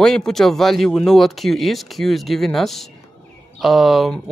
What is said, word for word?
When you put your value, we know what Q is. Q is giving us um